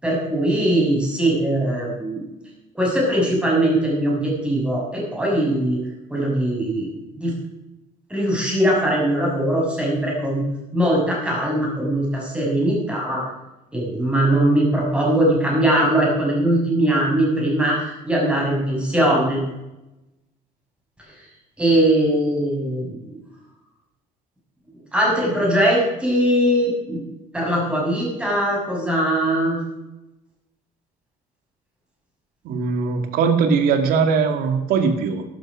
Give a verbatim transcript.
Per cui sì, ehm, questo è principalmente il mio obiettivo e poi quello di, di riuscire a fare il mio lavoro sempre con molta calma, con molta serenità, eh, ma non mi propongo di cambiarlo, ecco, negli ultimi anni prima di andare in pensione. E altri progetti per la tua vita? Cosa... Mm, conto di viaggiare un po' di più.